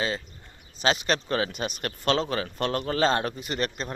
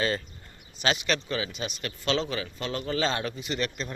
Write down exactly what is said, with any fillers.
Subscribe করেন, subscribe follow করেন, follow করলে আরও কিছু দেখতে পারেন।